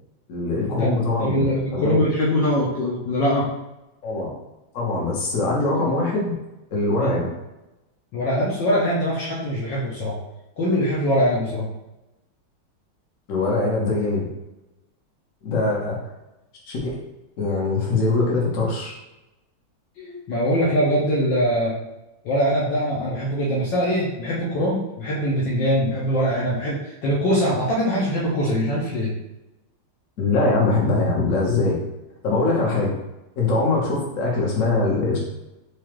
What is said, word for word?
الكوم طبعا. كلهم كلهم بتحبوا نوت ولا لا؟ طبعا طبعا، بس عندي رقم واحد الورق عنب. ورق عنب، بس ورق العنب ده ما فيش حد مش بيحبه بصراحه، كله بيحب الورق عنب بصراحه. الورق عنب ده جامد، ده شيء يعني زي ما بيقولوا كده في الطرش. ما بقول لك لا بجد ال- ورق عنب ده انا انا بحبه جدا، بس انا ايه بحب الكرنب، بحب البتنجان، بحب الورق عنب، بحب. طب الكوسه اعتقد ما حدش بيحب الكوسه دي، مش عارف ليه. لا يا عم بحبها يا عم، لا ازاي؟ طب اقول لك على حاجه، انت عمرك شفت اكله اسمها